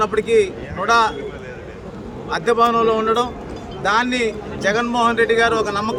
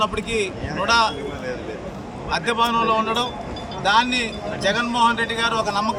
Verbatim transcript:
అప్పటికి నోడా అద్దె భవనంలో ఉండడం, దాన్ని జగన్మోహన్ రెడ్డి గారు ఒక నమ్మకం